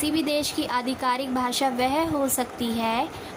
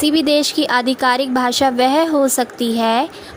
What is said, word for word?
किसी भी देश की आधिकारिक भाषा वह हो सकती है